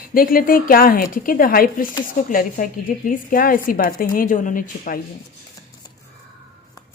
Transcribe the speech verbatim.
देख लेते हैं क्या है, ठीक है। द हाई प्रीस्टेस को क्लैरिफाई कीजिए प्लीज, क्या ऐसी बातें हैं जो उन्होंने छिपाई है।